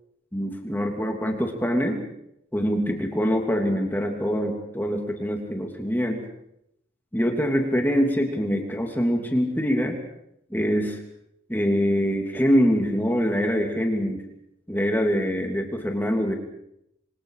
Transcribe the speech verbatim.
no recuerdo cuántos panes, pues multiplicó, ¿no?, para alimentar a todas, todas las personas que lo seguían. Y otra referencia que me causa mucha intriga es eh, Géminis, ¿no?, la era de Géminis, la era de, de estos hermanos de